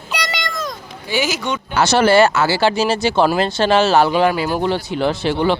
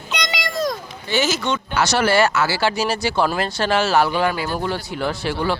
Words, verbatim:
আসলে আগেকার দিনের যে কনভেনশনাল লাল গলার মেমোগুলো ছিল সেগুলো